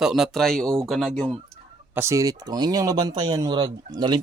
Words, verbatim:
taw na try o ganag yung pasirit kung inyong nabantayan murag